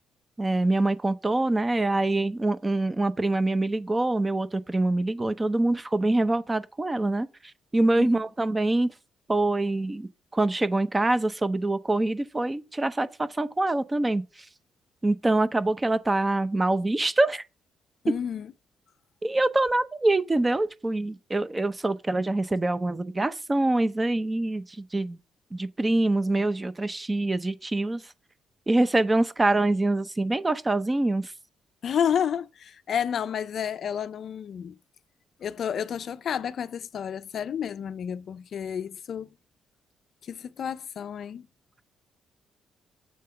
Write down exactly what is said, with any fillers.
É, minha mãe contou, né? Aí um- um- uma prima minha me ligou, meu outro primo me ligou, e todo mundo ficou bem revoltado com ela, né? E o meu irmão também foi, quando chegou em casa, soube do ocorrido e foi tirar satisfação com ela também. Então acabou que ela tá mal vista Uhum. e eu tô na minha, entendeu? Tipo, e eu, eu soube que ela já recebeu algumas ligações aí de, de, de primos meus, de outras tias, de tios, e recebeu uns carõezinhos assim, bem gostosinhos. É, não, mas é, ela não. Eu tô, eu tô chocada com essa história, sério mesmo, amiga, porque isso. Que situação, hein?